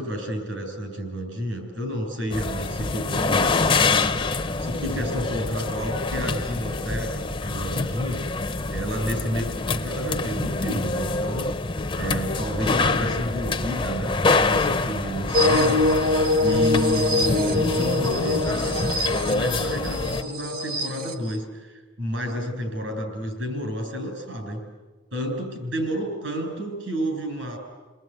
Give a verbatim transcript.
que eu achei interessante em Vandinha, eu não sei realmente se foi, se foi questão contratual, porque a desenvolver ela nesse meio que fica cada vez mais difícil. Então, é, talvez ela tivesse envolvida na temporada dois. Mas essa temporada dois demorou a ser lançada, hein? Tanto que demorou tanto que houve uma